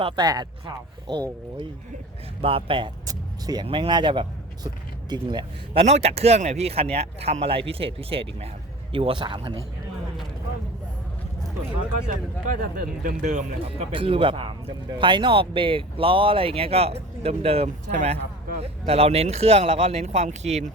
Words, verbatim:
บาร์แปดครับโอ้ยบาร์แปดเสียงแม่งน่าจะแบบสุดจริงเลยแล้วนอกจากเครื่องเนี่ยพี่คันนี้ทำอะไรพิเศษพิเศษอีกไหมครับอีโวสามคันนี้ส่วนมากก็จะก็จะเดิมๆเลยครับก็เป็นคือแบบภายนอกเบรกล้ออะไรอย่างเงี้ยก็เดิมๆใช่ไหมแต่เราเน้นเครื่องแล้วก็เน้นความคลีน